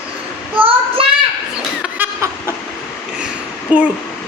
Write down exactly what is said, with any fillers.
Portland.